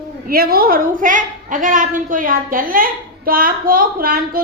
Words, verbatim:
ये वो हरूफ है, अगर आप इनको याद कर लें तो आपको कुरान को